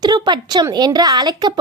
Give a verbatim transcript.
பித்ருபட்சம் என்று அழைக்கப்படும்